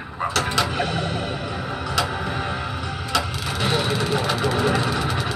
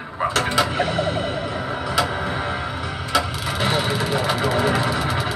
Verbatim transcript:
Well,